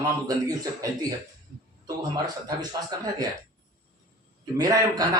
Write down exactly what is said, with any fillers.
तमाम गंदगी उससे फैलती है, तो वो हमारा श्रद्धा विश्वास कम रह गया है। तो मेरा ये कहना